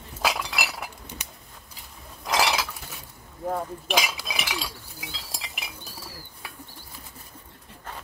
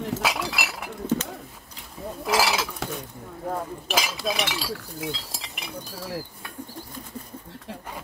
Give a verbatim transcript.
Ja, wie gesagt, ich sag mal, die Schützen nicht.